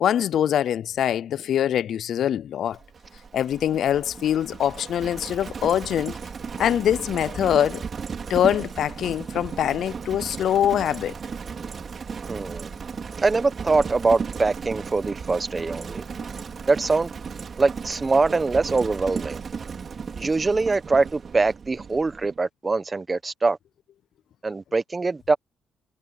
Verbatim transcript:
Once those are inside, the fear reduces a lot. Everything else feels optional instead of urgent, and this method turned packing from panic to a slow habit. Hmm. I never thought about packing for the first day only. That sounds like smart and less overwhelming. Usually, I try to pack the whole trip at once and get stuck. And breaking it down